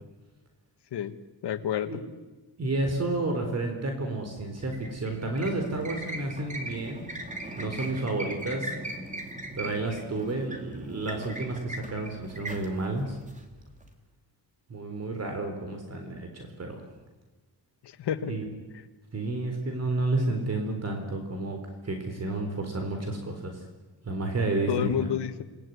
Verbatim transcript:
Sí, de acuerdo. Y, y eso referente a como ciencia ficción. También las de Star Wars se me hacen bien. No son mis favoritas, pero ahí las tuve. Las últimas que sacaron se me hicieron medio malas. Muy, muy raro cómo están hechas, pero... Y sí, es que no, no les entiendo tanto como que quisieron forzar muchas cosas. La magia de Todo el Disney, mundo ¿no? dice.